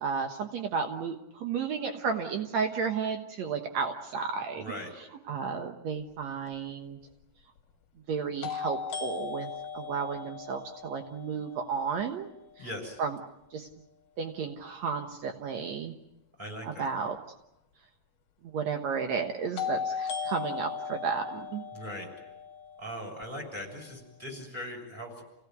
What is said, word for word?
uh, something about mo- p- moving it from inside your head to like outside. Right. Uh, they find very helpful with allowing themselves to like move on Yes. from just thinking constantly I like that. about whatever it is that's coming up for them. Right. Oh, I like that. This is this is very helpful.